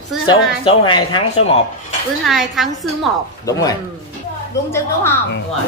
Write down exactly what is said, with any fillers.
số số hai thắng số một. Thứ hai thắng số một. Đúng rồi. Ừ. Đúng chứ đúng không? Ừ. Đúng rồi.